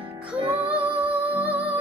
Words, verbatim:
ขอ